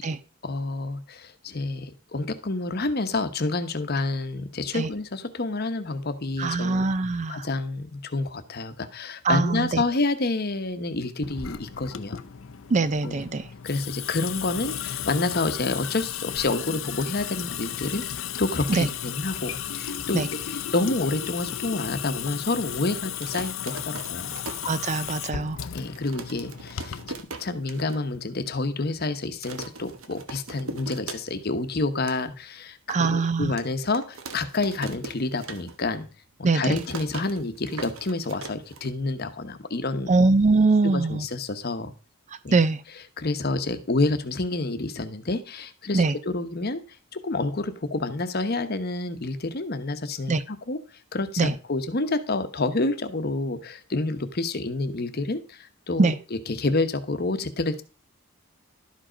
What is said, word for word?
네. 어 이제 원격 근무를 하면서 중간중간 이제 네. 출근해서 소통을 하는 방법이 저는 아. 가장 좋은 것 같아요. 그러니까 아 네. 만나서 해야 되는 일들이 있거든요. 어 네네네네. 그래서 이제 그런 거는 만나서 이제 어쩔 수 없이 얼굴을 보고 해야 되는 일들은 또 그렇게 네. 진행을 하고 또 네. 이제 너무 오랫동안 소통을 안 하다 보면 서로 오해가 또 쌓이기도 하더라고요. 맞아요, 맞아요. 예. 그리고 이게 참 민감한 문제인데 저희도 회사에서 있으면서 또 뭐 비슷한 문제가 있었어요. 이게 오디오가 그 룸 아. 안에서 가까이 가면 들리다 보니깐 뭐 다른 네네. 팀에서 하는 얘기를 옆 팀에서 와서 이렇게 듣는다거나 뭐 이런 이슈가 좀 어. 있었어서 네. 네. 그래서 이제 오해가 좀 생기는 일이 있었는데 그래서 네. 되도록이면 쪼끔 얼굴을 보고 만나서 해야 되는 일들은 만나서 진행을 네. 하고 그렇지 네. 않고 이제 혼자 더 더 효율적으로 능률을 높일 수 있는 일들은 또 네. 이렇게 개별적으로 재택을